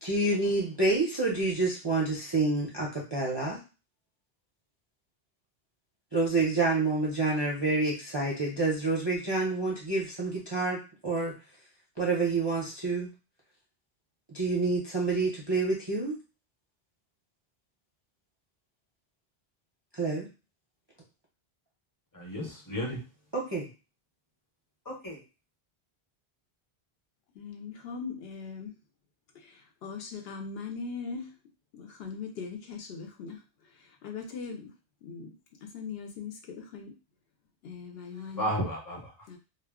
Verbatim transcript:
Do you need bass or do you just want to sing a cappella? Rosebek Jan, Mohammed Jan are very excited. Does Rosebek Jan want to give some guitar or whatever he wants to? Do you need somebody to play with you? Hello? Uh, yes, really. Okay. Okay. میخوام عاشقم من خانم دلکش رو بخونم. البته اصلا نیازی نیست که بخوایم ولی من به به به